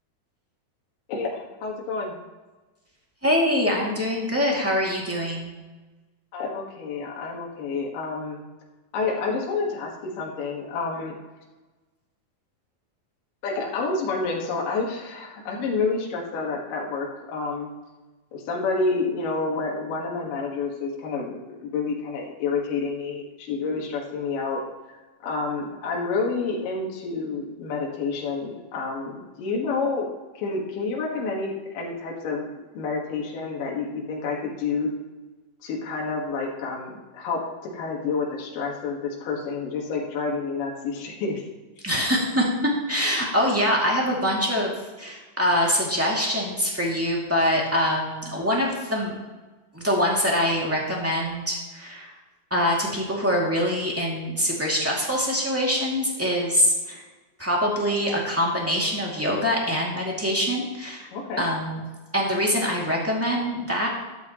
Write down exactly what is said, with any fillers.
Hey, how's it going? Hey, I'm doing good. How are you doing? I'm okay. I'm okay. Um, I I just wanted to ask you something. Um, like I was wondering, so I've I've been really stressed out at, at work. Um, somebody, you know, where one of my managers is kind of really kind of irritating me. She's really stressing me out. Um, I'm really into meditation. Um, do you know, can can you recommend any any types of meditation that you, you think I could do to kind of like um help to kind of deal with the stress of this person who's just like driving me nuts these days. Oh yeah, I have a bunch of uh, suggestions for you, but um, one of the the ones that I recommend uh, to people who are really in super stressful situations is probably a combination of yoga and meditation. Okay. Um, and the reason I recommend that